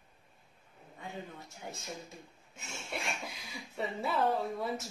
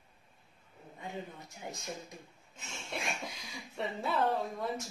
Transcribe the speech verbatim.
I don't know what I shall do. So now we want to